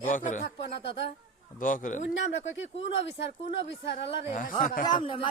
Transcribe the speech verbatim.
দোয়া করে থাকবো না দাদা, দোয়া করে আমরা কই কি কোন অফিসার কোন অফিসার আল্লাহ রে